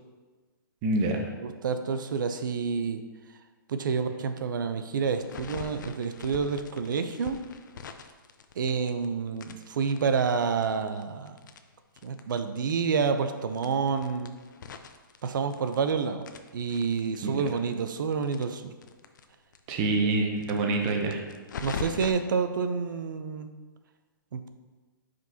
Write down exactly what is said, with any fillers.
Ya. Gustar todo el sur, así. Pucha, yo por ejemplo para mi gira de estudio, de estudios del colegio, em, fui para Valdivia, Puerto Montt, pasamos por varios lados y súper Ya. bonito, súper bonito el sur. Sí, es bonito allá. No sé si has estado tú en,